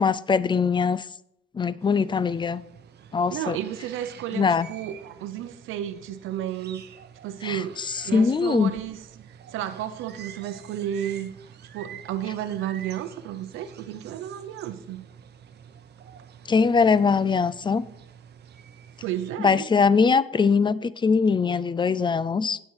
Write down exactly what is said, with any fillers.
umas pedrinhas. Muito bonita, amiga. Nossa. Não, e você já escolheu, já. tipo, os enfeites também. Tipo assim, Sim. as flores. Sei lá, qual flor que você vai escolher? Tipo, alguém vai levar aliança pra você? Tipo, quem que vai levar aliança? Quem vai levar aliança? Pois é. Vai ser a minha prima pequenininha, de dois anos.